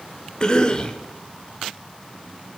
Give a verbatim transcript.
(no speech)